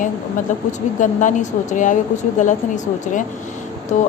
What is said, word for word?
मतलब कुछ भी गंदा नहीं सोच रहे हैं, आगे कुछ भी गलत नहीं सोच रहे हैं। तो